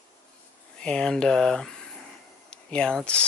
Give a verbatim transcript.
And uh, yeah, that's